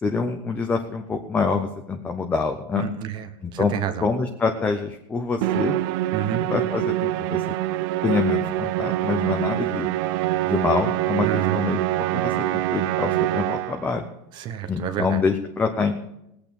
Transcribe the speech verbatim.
seria um um desafio um pouco maior você tentar mudá-lo, né. Hum, é, você Então tem razão. toma estratégias por você, que Uhum. vai fazer com que você tenha menos contato, mas não é nada de de mal, é uma questão Uhum. mesmo porque você tem que dedicar o seu tempo ao trabalho. Certo, é Então verdade. deixa pra estar em